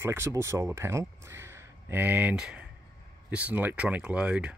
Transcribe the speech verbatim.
flexible solar panel, and this is an electronic load